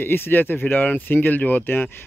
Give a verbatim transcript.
इस जैसे फिडान सिंगल जो होते हैं